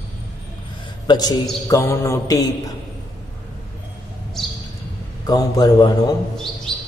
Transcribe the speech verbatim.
પછી ઘઉંનું ટીપ, ઘઉં ભરવાનું,